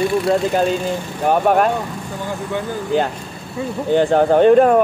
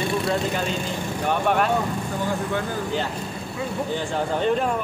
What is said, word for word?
Ibu berarti kali ini. Gak apa kan? Sama kasih bandel. Iya. Iya, sama-sama. Ya udah.